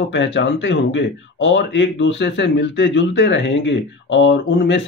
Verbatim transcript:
को पहचानते होंगे और एक दूसरे से मिलते जुलते रहेंगे और उनमें